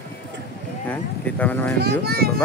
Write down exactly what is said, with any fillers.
हैं kita main-main view.